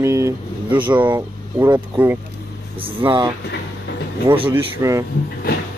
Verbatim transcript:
Mi dużo urobku z dna włożyliśmy